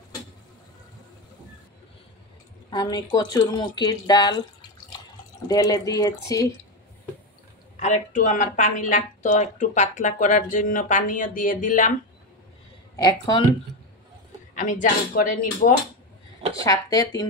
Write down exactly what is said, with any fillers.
আমি কচুরমুখির ডাল ঢেলে দিয়েছি। আর একটু আমার পানি লাগতো, একটু পাতলা করার জন্য পানিও দিয়ে দিলাম। এখন আমি জাল করে নিব। সাথে তিন